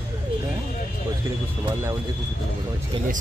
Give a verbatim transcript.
coach के लिए कुछ सामान लाया, उनसे कुछ के लिए